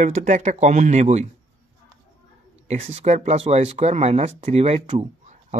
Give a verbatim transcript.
এর ভিতরতে একটা common নেবই, x square plus Y square minus three by two,